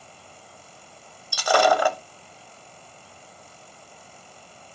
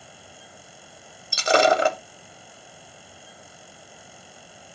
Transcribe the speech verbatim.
(no speech)